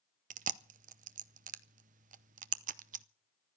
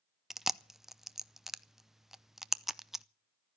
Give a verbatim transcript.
(no speech)